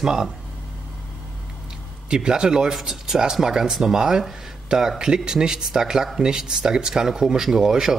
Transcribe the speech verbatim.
Mal an. Die Platte läuft zuerst mal ganz normal. Da klickt nichts, da klackt nichts, da gibt es keine komischen Geräusche